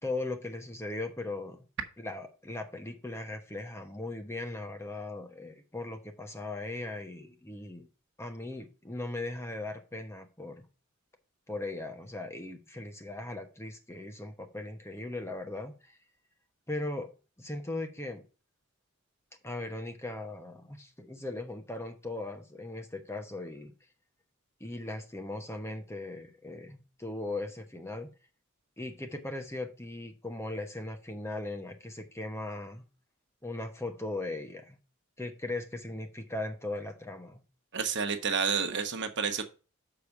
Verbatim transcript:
todo lo que le sucedió, pero la, la película refleja muy bien, la verdad, eh, por lo que pasaba ella y, y a mí no me deja de dar pena por, por ella, o sea, y felicidades a la actriz que hizo un papel increíble, la verdad, pero siento de que a Verónica se le juntaron todas en este caso y, y lastimosamente eh, tuvo ese final. ¿Y qué te pareció a ti como la escena final en la que se quema una foto de ella? ¿Qué crees que significa dentro de la trama? O sea, literal, eso me pareció